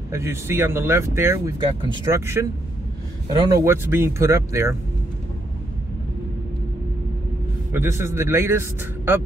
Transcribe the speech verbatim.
As you see on the left there, we've got construction. I don't know what's being put up there, but this is the latest up